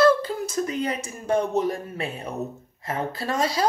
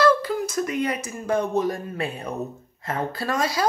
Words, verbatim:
Welcome to the Edinburgh Woolen Mill. How can I help?